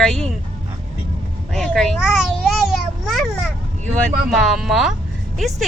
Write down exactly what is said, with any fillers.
Crying. Acting. Why are you crying? You want mama? You want mama? mama? You stay